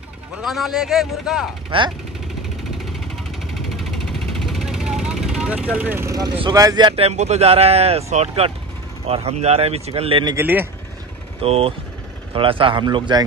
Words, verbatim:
मुर्गा ना ले गए मुर्गा है चल रहे। सो गाइस यार टेम्पो तो जा रहा है शॉर्टकट और हम जा रहे हैं अभी चिकन लेने के लिए। तो थोड़ा सा हम लोग जाएंगे